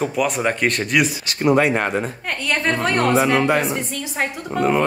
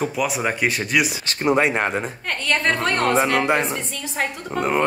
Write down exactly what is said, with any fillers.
Eu posso dar queixa disso? Acho que não dá em nada, né? É, e é vergonhoso, não, não dá, né? Não dá, Porque não, os vizinhos saem tudo pra não,